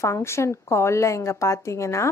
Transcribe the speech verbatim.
function காலில் இங்கே பார்த்தீங்கன்னா